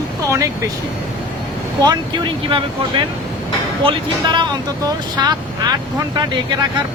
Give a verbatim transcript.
অনেক বেশি। Corn curing কিভাবে করবেন? পলিথিন দ্বারা অন্তত সাত আট ঘন্টা ঢেকে রাখার